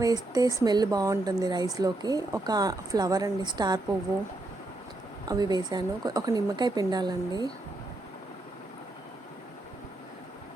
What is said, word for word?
వేస్తే స్మెల్ బాగుంటుంది రైస్లోకి. ఒక ఫ్లవర్ అండి, స్టార్ పువ్వు అవి వేసాను. ఒక నిమ్మకాయ పిండాలండి.